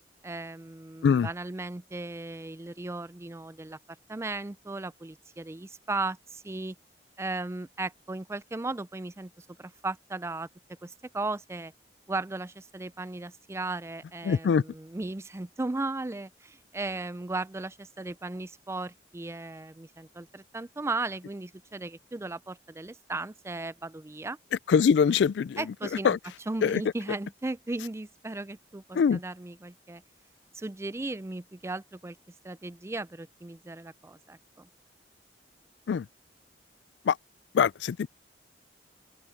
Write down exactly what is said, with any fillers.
Ehm, Mh. banalmente il riordino dell'appartamento, la pulizia degli spazi. Ehm, ecco, in qualche modo poi mi sento sopraffatta da tutte queste cose, guardo la cesta dei panni da stirare, ehm, mi sento male, ehm, guardo la cesta dei panni sporchi e mi sento altrettanto male, quindi succede che chiudo la porta delle stanze e vado via. E così non c'è più E niente. così non faccio un bel Okay. niente, quindi spero che tu possa Mh. darmi qualche suggerirmi più che altro qualche strategia per ottimizzare la cosa, ecco. Mh. Ma guarda, se ti